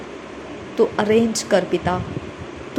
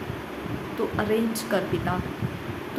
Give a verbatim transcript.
तो अरेंज कर पिता।